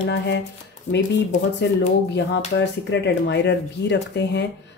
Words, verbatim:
है। May be बहुत से लोग यहाँ पर सीक्रेट एडमायरर भी रखते हैं।